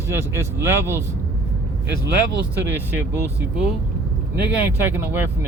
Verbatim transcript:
just it's levels, it's levels to this shit, Boosie Boo. Nigga ain't taking away from